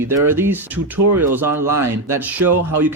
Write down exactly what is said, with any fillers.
There are these tutorials online that show how you